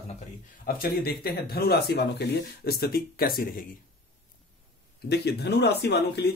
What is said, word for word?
प्रार्थना करिए। अब चलिए देखते हैं धनु राशि वालों के लिए स्थिति कैसी रहेगी। देखिए धनु राशि वालों के लिए